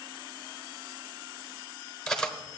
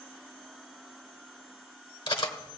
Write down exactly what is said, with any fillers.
(no speech)